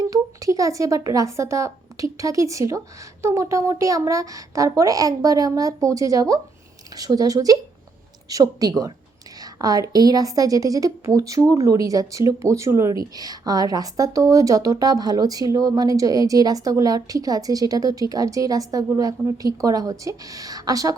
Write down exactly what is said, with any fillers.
কিন্তু ঠিক আছে, বাট রাস্তাটা ঠিকঠাকই ছিল। তো মোটামুটি আমরা তারপরে একবারে আমরা পৌঁছে যাব সোজাসুজি শক্তিগড়। আর এই রাস্তায় যেতে যেতে প্রচুর লরি যাচ্ছিল, প্রচুর লরি। আর রাস্তা তো যতটা ভালো ছিল, মানে যে রাস্তাগুলো আর ঠিক আছে সেটা তো ঠিক, আর যেই রাস্তাগুলো এখনও ঠিক করা হচ্ছে, আশা